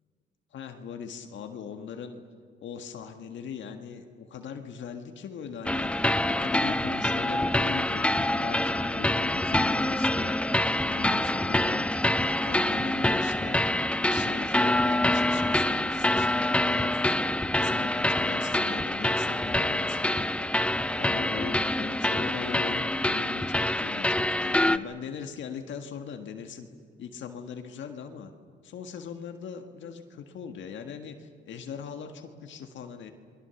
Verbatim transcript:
Heh, Varis abi, onların o sahneleri yani o kadar güzeldi ki, böyle hani filmin kurgusu olarak o kadar kaliteli, gerçekten işte sahneler çekimleri, efektler, işte şey falan, geçmiş olsun mesajlar, mesela etkileştirme vesaire vesaire. Ee, çok bayılırım. Çok güzel, çok güzel. Ya ben Daenerys geldikten sonra da Daenerys'in ilk zamanları güzeldi ama son sezonlarda birazcık kötü oldu ya. Yani hani ejderhalar çok güçlü falan, hani